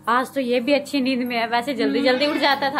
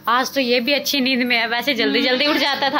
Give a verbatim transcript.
आज तो ये भी अच्छी नींद में है, वैसे जल्दी जल्दी उठ जाता था।